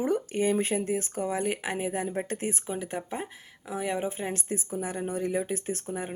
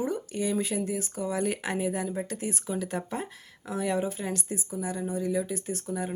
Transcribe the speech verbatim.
ఇప్పుడు ఏ మిషన్ తీసుకోవాలి అనే దాన్ని బట్టి తీసుకోండి తప్ప ఎవరో ఫ్రెండ్స్ తీసుకున్నారనో రిలేటివ్స్ తీసుకున్నారనో